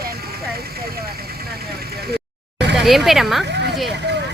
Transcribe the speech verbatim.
ఏం పేరమ్మా? విజయ.